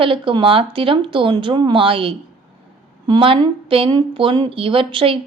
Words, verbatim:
களுக்கு மாத்திரம் தோன்றும் மாயை. மண், பெண், பொன் இவற்றை